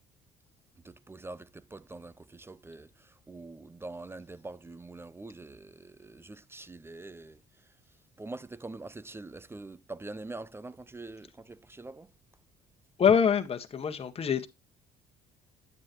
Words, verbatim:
de te poser avec tes potes dans un coffee shop et- ou dans l'un des bars du Moulin Rouge et juste chiller. et- Pour moi, c'était quand même assez chill. Est-ce que t'as bien aimé Amsterdam quand tu es, quand tu es parti là-bas? Ouais, ouais, ouais, parce que moi, j'ai en plus, j'ai